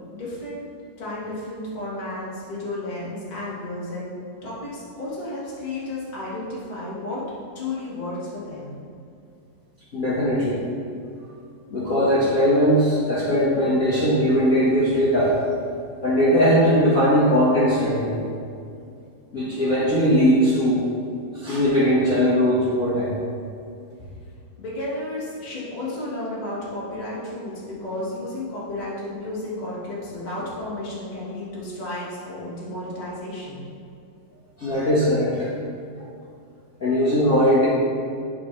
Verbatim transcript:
Different trying different formats, video lengths, angles, and topics also helps creators identify what truly works for them. Definitely. Because experiments, experimentation even gives data, and data helps in defining content strategy, which eventually leads to significant channel growth over time. Beginners should also learn about copyright rules because using copyrighted music or clips without permission can lead to strikes or demonetization. That is correct. And using royalty